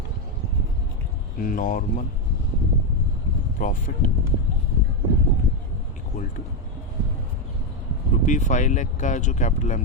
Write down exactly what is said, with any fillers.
normal profit equal to रुपये five lakh का जो कैपिटल